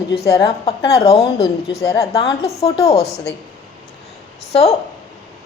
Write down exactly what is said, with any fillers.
చూసారా, పక్కన రౌండ్ ఉంది చూసారా, దాంట్లో ఫోటో వస్తుంది. సో